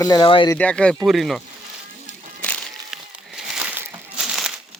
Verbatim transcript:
वायरी द्या काय पुरीनो